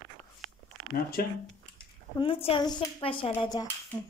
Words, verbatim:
Ne yapacaksın? Bunu çalışıp başaracaksın.